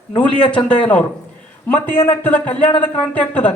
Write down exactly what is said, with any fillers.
ನೂಲಿಯ ಚಂದ್ರಯ್ಯನವರು. ಮತ್ತೆ ಏನಾಗ್ತದೆ, ಕಲ್ಯಾಣದ ಕ್ರಾಂತಿ ಆಗ್ತದೆ.